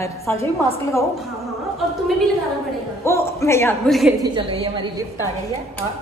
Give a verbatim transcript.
सालजी भी मास्क लगाओ। हाँ हाँ, और तुम्हें भी लगाना पड़ेगा। ओ मैं याद भूल गई थी। चलो ये हमारी लिफ्ट आ गई है।